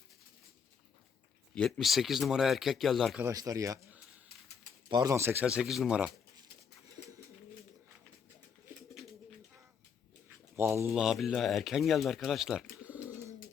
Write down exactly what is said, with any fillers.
yetmiş sekiz numara erkek geldi arkadaşlar ya. Pardon, seksen sekiz numara. Vallahi billahi erken geldi arkadaşlar.